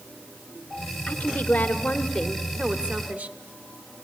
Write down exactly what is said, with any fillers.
I can be glad of one thing. No, it's selfish.